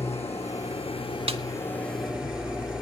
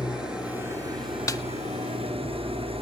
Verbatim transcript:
(no speech)